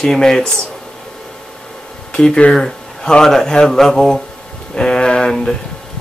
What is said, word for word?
teammates. Keep your H U D at head level and